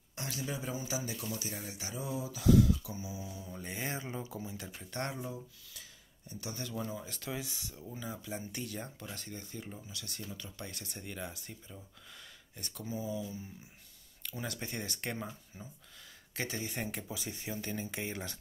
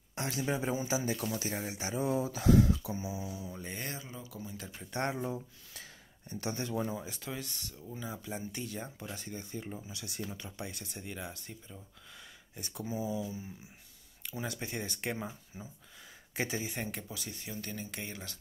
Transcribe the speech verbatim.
A ver, siempre me preguntan de cómo tirar el tarot, cómo leerlo, cómo interpretarlo. Entonces, bueno, esto es una plantilla, por así decirlo. No sé si en otros países se diera así, pero es como una especie de esquema, ¿no? Que te dicen qué posición tienen que ir las